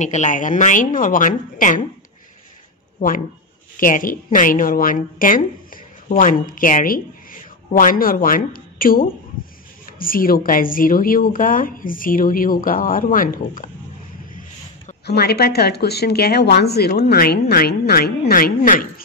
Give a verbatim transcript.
निकल आएगा नाइन और one ten, one carry, nine और one ten, one carry, one और वन टू, ज़ीरो का ज़ीरो ही होगा, ज़ीरो ही होगा और वन होगा। हमारे पास थर्ड क्वेश्चन क्या है, one zero nine nine nine nine nine.